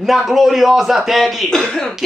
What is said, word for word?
na gloriosa tag.